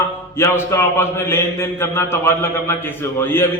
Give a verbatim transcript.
या उसका आपस में लेन देन करना, तबादला करना कैसे होगा, ये अभी